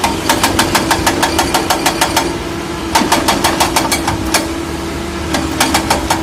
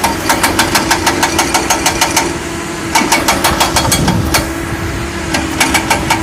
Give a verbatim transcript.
(no speech)